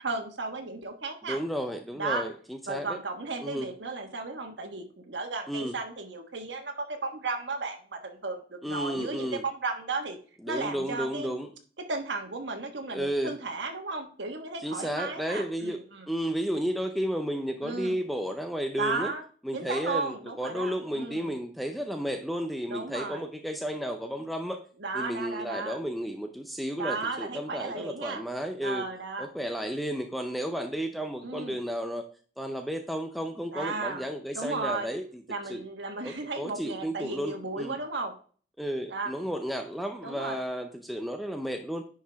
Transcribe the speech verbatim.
hơn so với những chỗ khác ha. Đúng rồi, đúng Đó, rồi, chính rồi xác còn đấy. cộng thêm cái Ừm. việc nữa là sao biết hông? Tại vì ở gần cây Ừm. xanh thì nhiều khi á nó có cái bóng râm á bạn, mà thường thường được ngồi Ừm, dưới những cái ừm. bóng râm đó thì nó Đúng, làm đúng, cho đúng, cái đúng. cái tinh thần của mình nói chung là được Ừ. thư thả, đúng hông? Kiểu giống như thấy Chính thoải xác, mái đấy, á. ví dụ Ừm, ừm. ừm, ví dụ như đôi khi mà mình có Ừm. đi bộ ra ngoài đường ấy, Đó, mình chính thấy, xác ơ, luôn, đúng có rồi đôi đó. lúc mình đi Ừm. mình thấy rất là mệt luôn, thì mình Đúng thấy có rồi. một cái cây xanh nào có bóng râm á, thì Đó, đó, mình đó, lại đó đó. mình nghỉ một chút xíu là thực Đó, là sự thấy tâm khỏe trạng rất là liền thoải ha. mái, ừ, Ờ, nó đó. khỏe lại liền. Còn nếu bạn đi trong một cái con Ừm. đường nào nó toàn là bê tông không, không có một bóng À, dáng của cây đúng xanh nào rồi, đấy thì thực là sự mình là mình nó thấy khó ngột chịu ngạt kinh tại khủng vì luôn. nhiều bụi quá, Ừm. đúng hông? Ừ, Đó. nó ngột ngạt lắm Đúng rồi. và thực sự nó rất là mệt luôn.